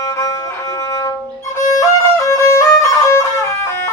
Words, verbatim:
(no speech)